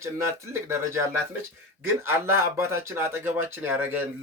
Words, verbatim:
እና ትልቅ ደረጃ ያላት ነች። ግን አላህ አባታችን አጠገባችን ያረገን